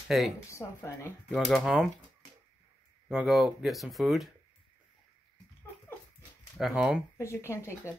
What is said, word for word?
Hey. Oh, so funny. You want to go home? You want to go get some food? At home? But you can't take that